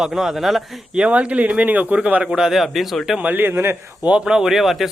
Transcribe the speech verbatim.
பார்க்கணும். அதனால என் வாழ்க்கையில் இனிமேல் நீங்கள் குறுக்க வரக்கூடாது அப்படின்னு சொல்லிட்டு மல்லி வந்து ஓப்பனாக ஒரே வார்த்தையை